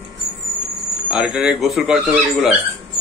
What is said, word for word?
আর এটা গোসল করতে হবে রেগুলার।